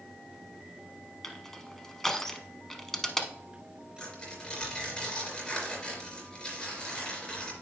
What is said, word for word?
(no speech)